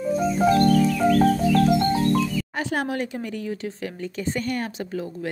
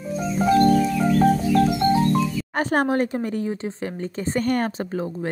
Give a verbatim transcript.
अस्सलाम वालेकुम मेरी यूट्यूब फैमिली, कैसे हैं आप सब लोग।